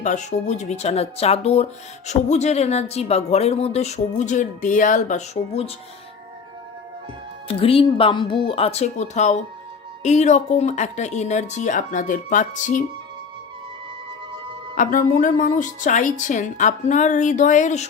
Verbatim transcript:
বা সবুজ বিছানার চাদর, সবুজের এনার্জি বা ঘরের মধ্যে সবুজের দেয়াল বা সবুজ গ্রিন বাম্বু আছে কোথাও, এই রকম একটা এনার্জি আপনাদের পাচ্ছি। আপনার মনের মানুষ চাইছেন, আপনার হৃদয়ের